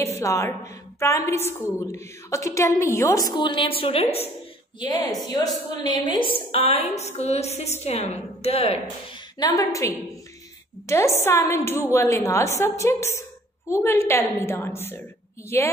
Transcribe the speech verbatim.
Mayflower Primary School. Okay, tell me your school name, students. Yes, your school name is Ein School System. Good. Number three. Does Simon do well in all subjects? Who will tell me the answer? Yes.